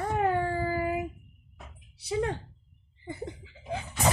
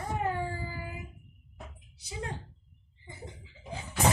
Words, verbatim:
Bye. Sino?